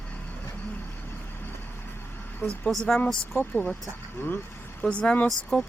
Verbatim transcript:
Позвемо скопувати. Позвемо скопувати.